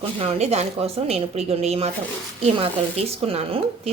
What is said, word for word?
అనుకుంటున్నామండి. దానికోసం నేను ఇప్పుడు ఇగోండి ఈ మాత్రం ఈ మాత్రం తీసుకున్నాను.